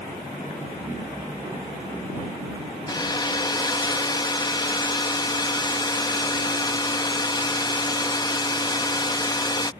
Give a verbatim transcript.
(no speech)